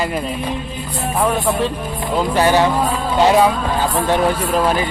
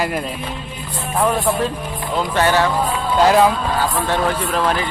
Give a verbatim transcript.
काय नाही आवडलं कपिल. ओम साईराम. साईराम. आपण दरवर्षीप्रमाणे